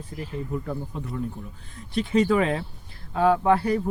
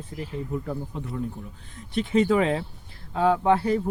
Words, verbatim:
সেই ভুলটো আমি শুধৰণি কৰোঁ। ঠিক সেইদৰে বা সেই